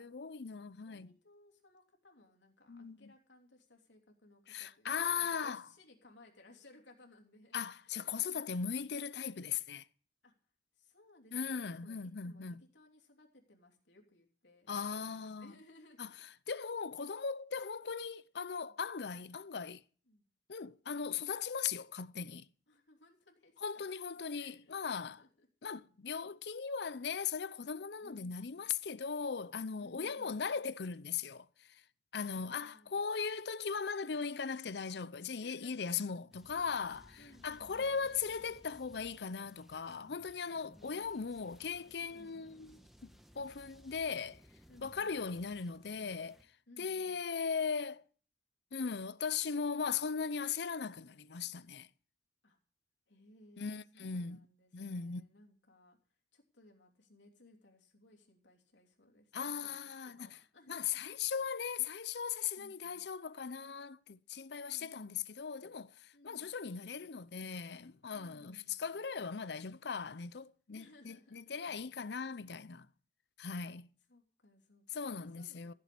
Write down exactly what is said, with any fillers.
すごいな、はい。割とその方もなんかあっけらかんとした性格の方というか、どっあしり構えてらっしゃる方なんで。あ、あ、じゃあ子育て向いてるタイプですね。あ、そうでうん、すね。なんかうん、いつもうん、うん。適当に育ててますってよく言っておられますね。ああ。あ、でも子供って本当に、あの、案外、案外、うん、うん、あの、育ちますよ、勝手に。本当ですか？ 本当に本当に、まあ、まあ、病気にはね、それは子供なのでうん、なりますけど、あうの、親もん、慣れてくるんですよ。あうの、あ、ん。こういう時はまだ病院行かなくて大丈夫。じゃあ家、家で休もうとか、うん、あ、これは連れてった方がいいかなとか、本当にあの、うん、親も経うん、験を踏んでうん、分かるようになるので、うん。で、うん、私もまあそんなに焦らなくなりましたね。あ、へうん、え、そうん、うなんでうん、うすね。ん。なんか、ちょっとでも私熱出たらすごい心配しちゃいそうです。今のとああ、なころ。まあ最初はね、最初はさすがに大うん、丈夫かなって心配はしてたんうん、ですけど、でも、まあ徐うん、々に慣れるので、うまあ2ん。日ぐらいはまあ大丈夫か、寝と、寝、寝、寝てりゃいいかな、みたいな。はい。そうか、そうか。そうなんですよ。そうですね。